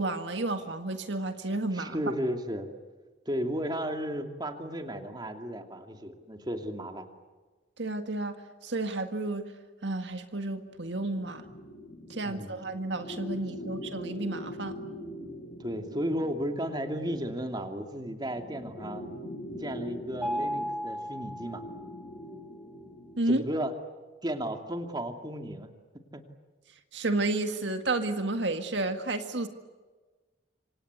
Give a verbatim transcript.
晚了又要还回去的话，其实很麻是烦。是是，对，如果要是花公费买的话，就得还回去，那确实麻烦。对啊，对啊，所以还不如，啊、还是不如不用嘛。这样子的嗯，话，你老师和你都省了一笔麻烦。对，所以说我不是刚才就运行着嘛，我自己在电脑上建了一个 Linux 的虚拟机嘛，整嗯，个电脑疯狂轰鸣。什么意思？到底怎么回事？快速